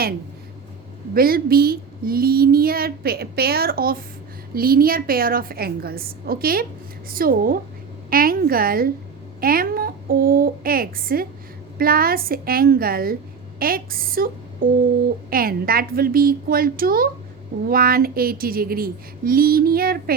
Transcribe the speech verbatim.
n will be linear pa- pair of linear pair of angles. Okay, so angle M O X plus angle X O N, that will be equal to one hundred eighty degree. Linear pair